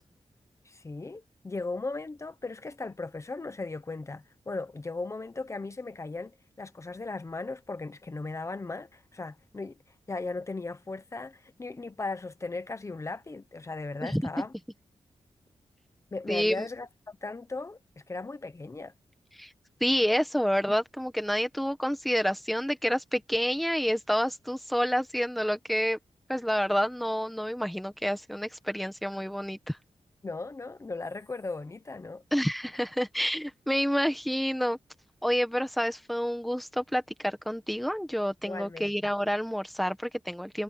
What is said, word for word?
Sí, llegó un momento, pero es que hasta el profesor no se dio cuenta. Bueno, llegó un momento que a mí se me caían las cosas de las manos porque es que no me daban más. O sea, no- ya, ya no tenía fuerza ni, ni para sostener casi un lápiz. O sea, de verdad estaba... Me, me había Sí, desgastado tanto, es que era muy pequeña. sí, eso, ¿verdad? Como que nadie tuvo consideración de que eras pequeña y estabas tú sola haciendo lo que, pues la verdad no, no me imagino que ha sido una experiencia muy bonita. No, no, no la recuerdo bonita, ¿no? Me imagino. Oye, pero sabes, fue un gusto platicar contigo. Yo tengo que ir Igualmente. ahora a almorzar porque tengo el tiempo